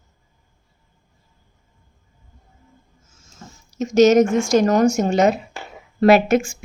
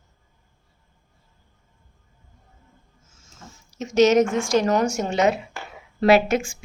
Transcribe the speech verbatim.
If there exists a non-singular matrix